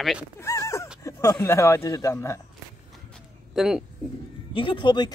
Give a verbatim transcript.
I mean, oh no, I did it, damn that. Then you could probably